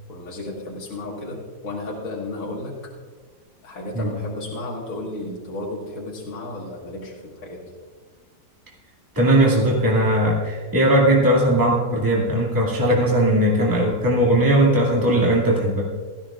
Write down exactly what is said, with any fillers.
والمزيكا اللي بتحب تسمعها وكده، وانا هبدا ان انا اقول لك حاجات انا مم. بحب اسمعها وانت قول لي انت برضه بتحب تسمعها ولا مالكش في الحاجات دي. تمام يا صديقي، انا ايه رايك انت مثلا بعد التقييم؟ انا ممكن ارشح لك مثلا كام كام اغنيه وانت مثلا تقول لي الاغاني انت بتحبها.